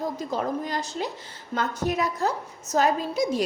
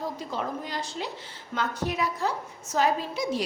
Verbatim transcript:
অবধি গরম হয়ে আসলে মাখিয়ে রাখা সয়াবিনটা দিয়ে